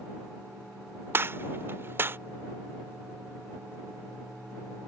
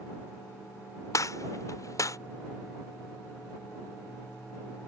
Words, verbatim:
(no speech)